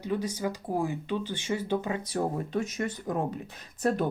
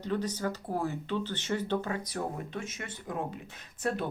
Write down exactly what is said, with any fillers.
люди святкують, тут щось допрацьовують, тут щось роблять. Це добре.